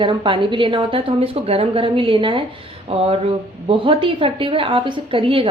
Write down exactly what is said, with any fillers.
गर्म पानी भी लेना होता है तो हमें इसको गरम गरम ही लेना है और बहुत ही इफेक्टिव है, आप इसे करिएगा।